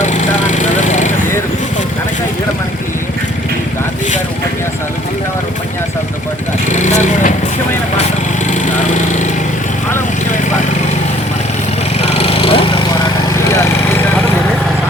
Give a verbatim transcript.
వేరు కనుక ఇక్కడ మనకి ఈ గాంధీ గారి ఉపన్యాసాలు మిగతావారి ఉపన్యాసాలతో పాటుగా కూడా ముఖ్యమైన పాత్ర పోషిస్తున్నారు. చాలా ముఖ్యమైన పాత్ర పోషిస్తుంది మనకి పోరాటం చేయాలి.